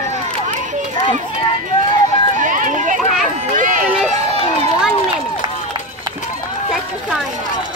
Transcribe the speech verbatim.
Finished in one minute. Set the timer.